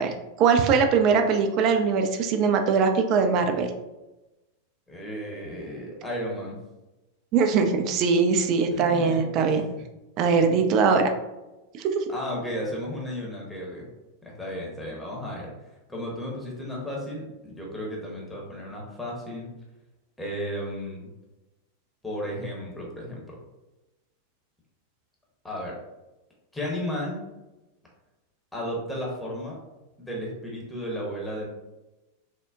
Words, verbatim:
A ver, ¿cuál fue la primera película del universo cinematográfico de Marvel? Eh, Iron Man. Sí, sí, está bien, está bien. A ver, di tú ahora. Ah, ok, hacemos una y una, ok, ok. Está bien, está bien, vamos a ver. Como tú me pusiste una fácil, yo creo que también te voy a poner una fácil. Em, por ejemplo, por ejemplo, a ver, ¿qué animal adopta la forma del espíritu de la abuela de...